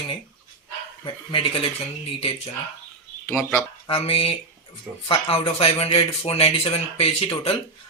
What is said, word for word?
মেডিকেলের জন্য, নিটের জন্য। তোমার প্রাপ্ত? আমি out of five hundred four ninety seven পেয়েছি টোটাল।